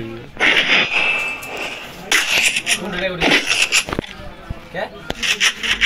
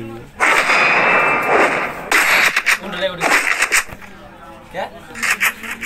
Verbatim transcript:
क्या